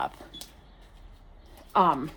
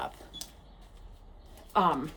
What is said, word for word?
Um,